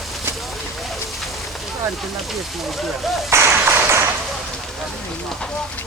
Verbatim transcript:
Саньки написано.